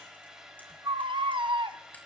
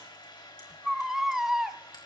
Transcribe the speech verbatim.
(no speech)